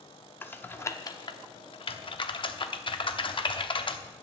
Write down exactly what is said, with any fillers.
(no speech)